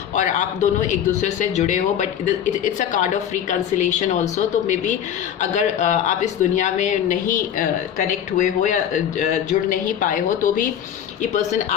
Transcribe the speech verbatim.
और आप दोनों एक दूसरे से जुड़े हो, but it's a card of reconciliation also. तो मे बी अगर आप इस दुनिया में नहीं कनेक्ट हुए हो या जुड़ नहीं पाए हो तो भी ये पर्सन